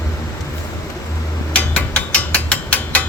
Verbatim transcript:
(no speech)